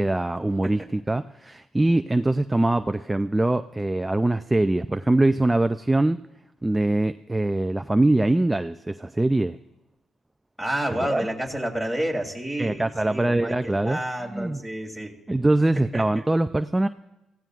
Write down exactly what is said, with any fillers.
humorística, y entonces tomaba, por ejemplo, eh, algunas series. Por ejemplo, hice una versión de eh, La familia Ingalls, esa serie. Ah, wow, de La casa de la pradera, sí, Eh, Casa de la sí, con Pradera, Michael claro. Landon, sí, sí. Entonces estaban todos los personajes